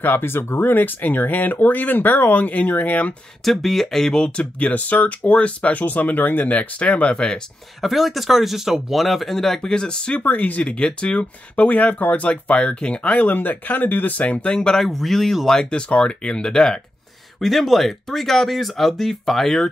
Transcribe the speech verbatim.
copies of Garunix in your hand, or even Barrowing in your hand to be able to get a search or a special summon during the next standby phase. I feel like this card is just a one-of in the deck because it's super easy to get to, but we have cards like Fire King Island that kind of do the same thing, but I really like this card in the deck. We then play three copies of the Fire